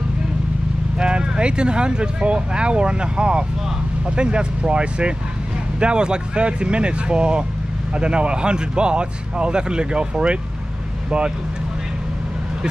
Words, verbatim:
And eighteen hundred for an hour and a half. I think that's pricey. That was like thirty minutes for, I don't know, a hundred baht. I'll definitely go for it. But